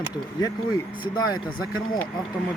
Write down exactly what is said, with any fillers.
Як ви сідаєте за кермо автомобіля,